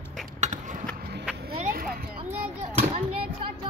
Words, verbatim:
I'm gonna do, I'm gonna touch